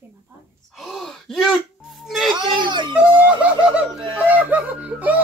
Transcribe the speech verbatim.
In my pockets. You sneaky! Oh, you